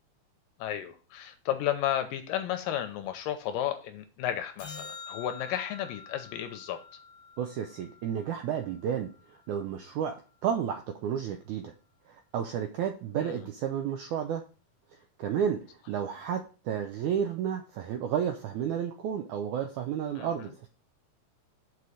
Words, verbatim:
أيوه. طب لمّا بيتقال مثلًا إنه مشروع فضاء ن نجح مثلًا، هو النجاح هنا بيتقاس بإيه بالضبط؟ بُص يا سيدي، النجاح بقى بيبان لو المشروع طلّع تكنولوجيا جديدة أو شركات بدأت إمم. بسبب المشروع ده، كمان لو حتى غيرنا فهم غيّر فهمنا للكون أو غيّر فهمنا للأرض. اهم.